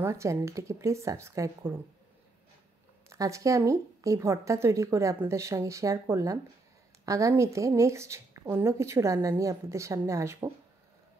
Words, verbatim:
আমার চ্যানেলটিকে please subscribe করুন। আজকে আমি এই ভর্তা তৈরি করে আপনাদের সঙ্গে শেয়ার করলাম। আগামীতে নেক্সট অন্য কিছু রান্না নিয়ে আপনাদের সামনে আসব।